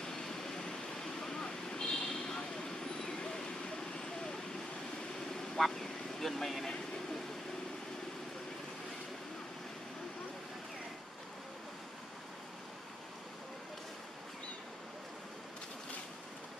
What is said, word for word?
วับเดือนเมย์เนี่ย